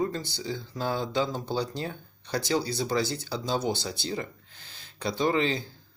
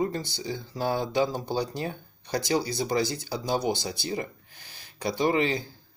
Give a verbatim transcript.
Рубенс на данном полотне хотел изобразить одного сатира, который